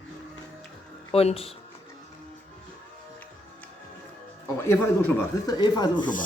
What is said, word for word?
Und? Oh, Eva ist auch schon wach. Eva ist auch schon wach.